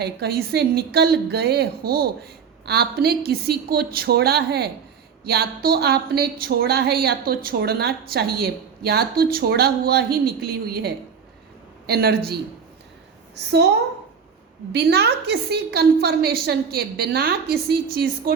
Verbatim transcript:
कहीं से निकल गए हो, आपने किसी को छोड़ा है, या तो आपने छोड़ा है या तो छोड़ना चाहिए, या तो छोड़ा हुआ ही निकली हुई है एनर्जी। सो so, बिना किसी कंफर्मेशन के, बिना किसी चीज़ को